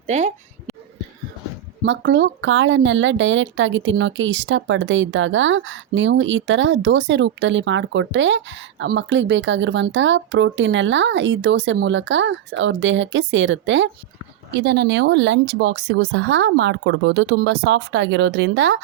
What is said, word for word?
ಮಕ್ಕಳು ಕಾಳನ್ನೆಲ್ಲ ಡೈರೆಕ್ಟಾಗಿ ತಿನ್ನೋಕ್ಕೆ ಇಷ್ಟಪಡದೇ ಇದ್ದಾಗ ನೀವು ಈ ಥರ ದೋಸೆ ರೂಪದಲ್ಲಿ ಮಾಡಿಕೊಟ್ರೆ ಮಕ್ಕಳಿಗೆ ಬೇಕಾಗಿರುವಂಥ ಪ್ರೋಟೀನ್ ಎಲ್ಲ ಈ ದೋಸೆ ಮೂಲಕ ಅವ್ರ ದೇಹಕ್ಕೆ ಸೇರುತ್ತೆ. ಇದನ್ನು ನೀವು ಲಂಚ್ ಬಾಕ್ಸಿಗೂ ಸಹ ಮಾಡಿಕೊಡ್ಬೋದು. ತುಂಬ ಸಾಫ್ಟ್ ಆಗಿರೋದ್ರಿಂದ